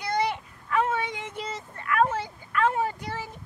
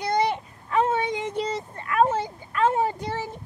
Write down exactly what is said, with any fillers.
do it. I want to use. I want. I want to do it